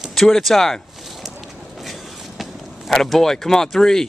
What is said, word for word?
Two at a time. Attaboy. Come on, three.